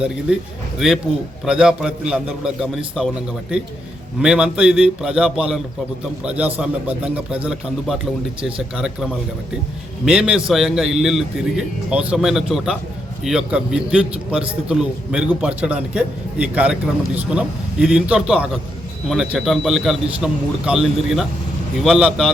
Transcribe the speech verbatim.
జరిగింది. రేపు ప్రజాప్రతినిధులు అందరూ కూడా గమనిస్తూ ఉన్నాం కాబట్టి మేమంతా ఇది ప్రజాపాలన ప్రభుత్వం, ప్రజాస్వామ్యబద్ధంగా ప్రజలకు అందుబాటులో ఉండి చేసే కార్యక్రమాలు కాబట్టి మేమే స్వయంగా ఇల్లు తిరిగి అవసరమైన చోట ఈ యొక్క విద్యుత్ పరిస్థితులు మెరుగుపరచడానికే ఈ కార్యక్రమం తీసుకున్నాం. ఇది ఇంతటితో ఆగదు. మొన్న చట్టాన్పల్లి కాడ తీసినాం, మూడు కాలనీలు తిరిగినా. ఇవాళ